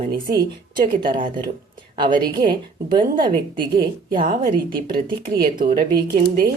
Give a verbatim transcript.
ಗಮನಿಸಿ ಚಕಿತರಾದರು. ಅವರಿಗೆ ಬಂದ ವ್ಯಕ್ತಿಗೆ ಯಾವ ರೀತಿ ಪ್ರತಿಕ್ರಿಯೆ ತೋರಬೇಕೆಂದೇ